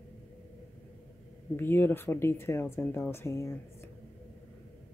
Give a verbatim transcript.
Beautiful details in those hands.